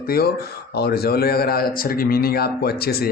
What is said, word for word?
हो और जो लोग अगर अक्षर की मीनिंग आपको अच्छे से